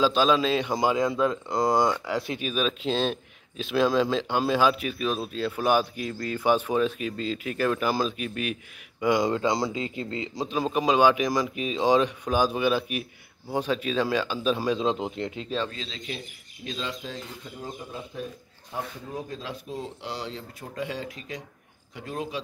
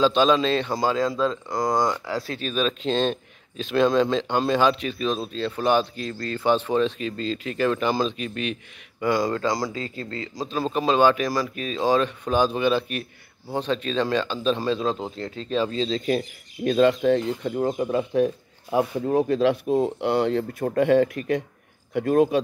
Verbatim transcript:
अल्लाह ताला ने हमारे अंदर ऐसी चीज़ें रखी हैं जिसमें हमें हमें हमें हर चीज़ की ज़रूरत होती है, फुलाद की भी, फास्फोरस की भी, ठीक है, विटामिन की भी, विटामिन डी की भी, मतलब मुकम्मल विटामिन की और फुलाद वगैरह की बहुत सारी चीज़ें हमें अंदर हमें ज़रूरत होती है, ठीक है। अब ये देखें, ये दरख्त है, ये खजूरों का दरख्त है। आप खजूरों के दरख्त को, ये भी छोटा है, ठीक है, खजूरों का